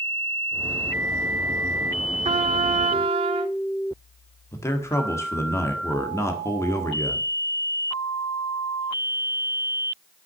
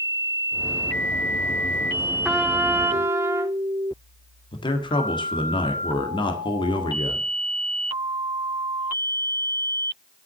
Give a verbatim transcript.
But their troubles for the night were not wholly over yet.